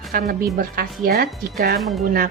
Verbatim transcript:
akan lebih berkhasiat jika menggunakan